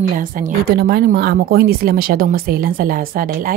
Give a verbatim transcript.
lasa niya. Dito naman, ang mga amo ko, hindi sila masyadong maselan sa lasa dahil